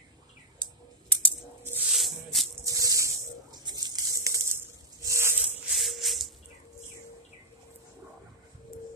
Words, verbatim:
(no speech)